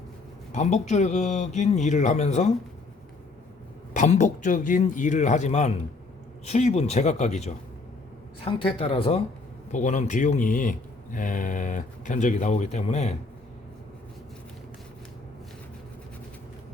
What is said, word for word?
반복적인 일을 하면서 반복적인 일을 하지만 수입은 제각각이죠. 상태에 따라서 보고는 비용이 에, 견적이 나오기 때문에